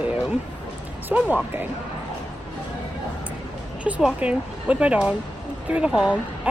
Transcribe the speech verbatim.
So I'm walking. Just walking with my dog through the hall.